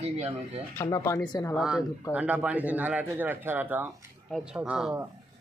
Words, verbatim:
भी हमें ठंडा पानी से नहलाते, धूप का ठंडा पानी से नहलाते जरा अच्छा रहता। अच्छा अच्छा।